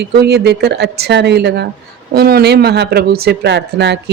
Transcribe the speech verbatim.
को ये देखकर अच्छा नहीं लगा। उन्होंने महाप्रभु से प्रार्थना की।